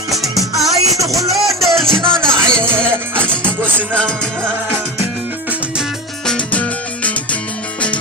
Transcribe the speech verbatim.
عيد خلود سنان عيه عزب وسنان